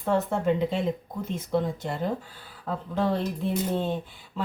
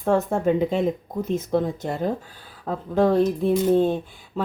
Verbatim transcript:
వస్తా బెండకాయలు ఎక్కువ తీసుకొని వచ్చారు. అప్పుడు దీన్ని